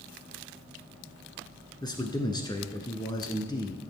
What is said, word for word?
This would demonstrate that he was indeed